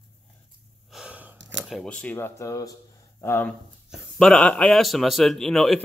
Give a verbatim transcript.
Okay, we'll see about those. Um, but I, I asked him, I said, you know, if